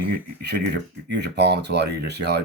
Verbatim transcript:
You, you should use your, use your palm. It's a lot easier. See how I